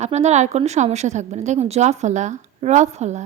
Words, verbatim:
আপনাদের আর কোনো সমস্যা থাকবে না। দেখুন জ ফলা, র ফলা,